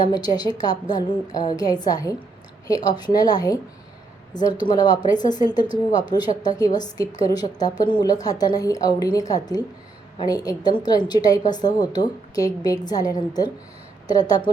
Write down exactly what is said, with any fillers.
बदामाचे असे काप घालून घ्यायचं आहे. हे ऑप्शनल आहे. जर तुम्हाला वापरायचं असेल तर तुम्ही वापरू शकता किंवा स्किप करू शकता. पण मुलं खातानाही आवडीने खातील आणि एकदम क्रंची टाईप असं होतो केक बेक झाल्यानंतर. तर आता आपण